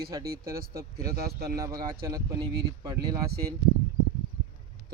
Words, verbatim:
साठी तरच फिरत असताना बघा अचानकपणे विहिरीत पडलेला असेल.